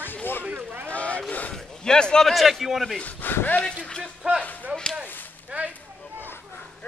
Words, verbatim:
Yes, Lovacek, you want to be. Medic is just touch, no game. Okay?